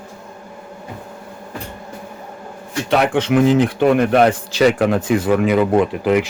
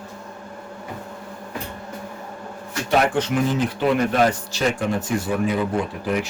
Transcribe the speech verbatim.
І також мені ніхто не дасть чека на ці зварні роботи. То якщо